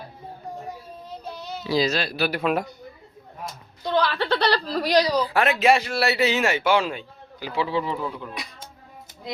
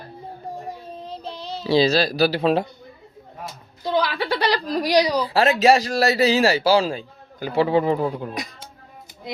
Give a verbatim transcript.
নিয়ে যা যদি ফোনটা তোর হাতে তো তাহলে ইয়ে দেব। আরে গ্যাস লাইটে ই নাই, পাওয়ার নাই, তাহলে পট পট পট পট করব।